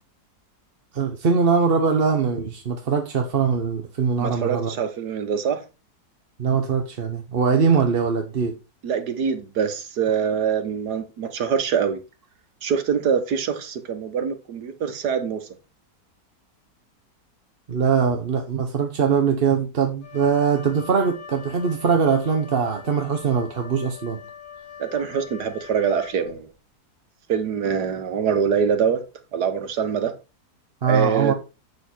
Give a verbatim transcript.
فيلم العالم الرابع، لا مش ما اتفرجتش على فيلم فيلم ما العالم اتفرجتش الرابع. على الفيلم ده صح؟ لا ما اتفرجتش عليه. هو قديم ولا ايه ولا جديد؟ لا جديد، بس آه، ما ما اتشهرش قوي. شفت انت في شخص كان مبرمج كمبيوتر ساعد موسى؟ لا لا ما اتفرجتش عليه قبل كده. طب آه، انت بتتفرج، طب بتحب تتفرج على الافلام بتاع تامر حسني ولا ما بتحبوش اصلا؟ لا تامر حسني بحب اتفرج على افلامه. فيلم آه، عمر وليلى دوت ولا عمر وسلمى ده. اه، آه، عمر.